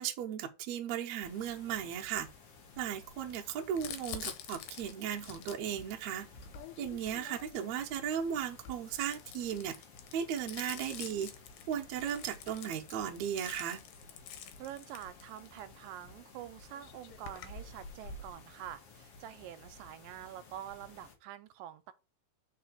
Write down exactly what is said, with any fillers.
ประชุมกับทีมบริหารเมืองใหม่อะค่ะหลายคนเนี่ยเขาดูงงกับขอบเขตงานของตัวเองนะคะอย่างเงี้ยค่ะถ้าเกิดว่าจะเริ่มวางโครงสร้างทีมเนี่ยให้เดินหน้าได้ดีควรจะเริ่มจากตรงไหนก่อนดีอะคะเริ่มจากทำแผนผังโครงสร้างองค์กรให้ชัดเจนก่อนค่ะจะเห็นสายงานแล้วก็ลำดับขั้นของ